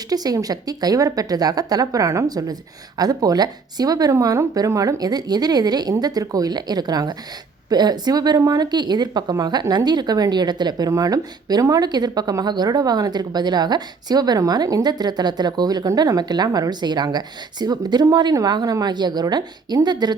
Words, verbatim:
சிருஷ்டி செய்யும் சக்தி கைவரப்பெற்றதாக தலப்புராணம் சொல்லுது. அதுபோல் சிவபெருமானும் பெருமாளும் எதிர் எதிரே எதிரே இந்த திருக்கோயிலில் இருக்கிறாங்க. சிவபெருமானுக்கு எதிர்ப்பக்கமாக நந்தி இருக்க வேண்டிய இடத்துல பெருமாளும், பெருமாளுக்கு எதிர்ப்பக்கமாக கருட வாகனத்திற்கு பதிலாக சிவபெருமானும் இந்த திருத்தலத்தில் கோவில் கொண்டு நமக்கெல்லாம் அருள் செய்கிறாங்க. சிவ திருமாலின் வாகனமாகிய கருடன் இந்த திரு